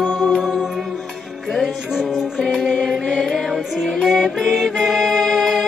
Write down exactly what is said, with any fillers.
Căci suflele mereu ți le privesc.